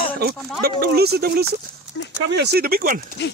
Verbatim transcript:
Oh, don't, don't lose it, don't lose it. Come here, see the big one.